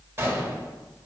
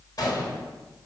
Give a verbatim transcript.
(no speech)